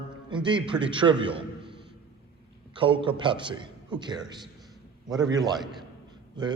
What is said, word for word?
indeed pretty trivial. Coke or Pepsi, who cares? Whatever you like.